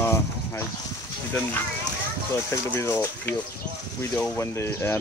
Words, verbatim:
Uh, I didn't so I take the video video video when they uh,